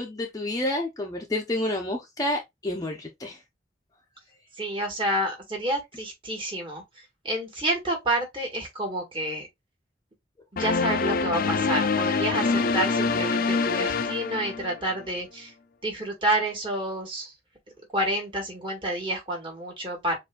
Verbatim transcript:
de tu vida, convertirte en una mosca y morirte. Sí, o sea, sería tristísimo. En cierta parte es como que ya sabes lo que va a pasar. Podrías aceptar simplemente tu destino y tratar de disfrutar esos cuarenta, cincuenta días cuando mucho pa-